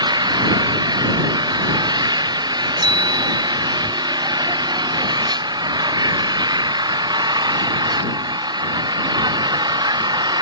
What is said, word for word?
(no speech)